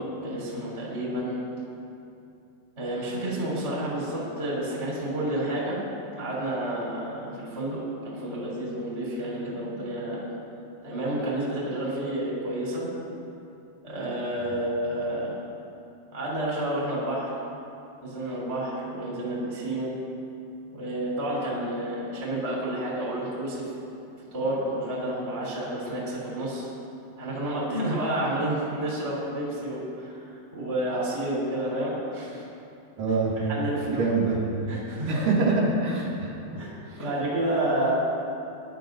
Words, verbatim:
كان اسمه تقريبا آه، مش فاكر اسمه بصراحة بالظبط، بس كان اسمه جولدن حاجة. قعدنا في الفندق، كان فندق لذيذ ونضيف يعني كده والدنيا تمام، وكان نسبة الإشغال فيه كويسة. آه، قعدنا يا باشا، رحنا البحر، نزلنا البحر ونزلنا البسين. وطبعا كان شامل بقى كل حاجة أول انكلوسيف، فطار وغدا وعشاء وسناكس في النص. احنا كنا مقضينا بقى عمالين نشرب بيبسي و- وعصير وكده، فاهم؟ اه بنحلل فيهم. جامد ده. بعد كده